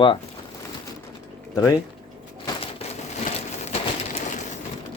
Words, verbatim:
Два. Три.